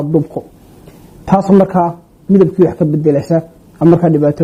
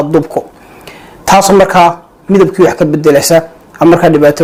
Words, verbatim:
dubko taas markaa midabkii wax ka bedelaysa markaa dhibaato